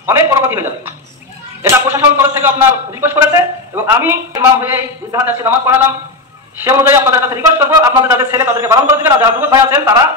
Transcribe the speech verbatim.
অনেক বড় ক্ষতি হয়ে যাবে। এটা প্রশাসন তরফ থেকে আপনার রিকোয়েস্ট করেছে এবং আমি ইমাম হয়ে ঈদগাহ যাচ্ছি নামাজ পড়ালাম, সে অনুযায়ী আপনাদের কাছে রিকোয়েস্ট করবো আপনাদের যাদের ছেলে তাদেরকে বারণ করে দিবেন, আর যারা যুবক ভাই আছেন তারা